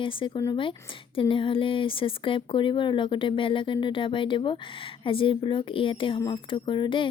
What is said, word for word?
আছে কোনোবাই তেনেহ'লে ছাবস্ক্ৰাইব কৰিব আৰু লগতে বেল আইকনটো দাবাই দিব। আজিৰ ব্লগ ইয়াতে সমাপ্ত কৰোঁ দেই।